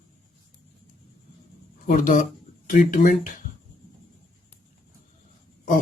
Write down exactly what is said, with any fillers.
for the treatment